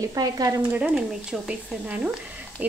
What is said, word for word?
ఉల్లిపాయ కారం కూడా నేను మీకు చూపిస్తున్నాను.